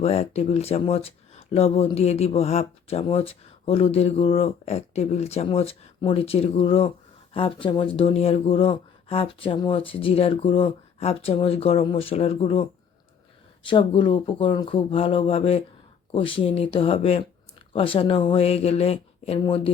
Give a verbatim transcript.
এক টেবিল চামচ লবণ দিয়ে দিব, হাফ চামচ হলুদের গুঁড়ো, এক টেবিল চামচ মরিচের গুঁড়ো, হাফ চামচ ধনিয়ার গুঁড়ো, হাফ চামচ জিরার গুঁড়ো, হাফ চামচ গরম মশলার গুঁড়ো। সবগুলো উপকরণ খুব ভালোভাবে কষিয়ে নিতে হবে। কষানো হয়ে গেলে এর মধ্যে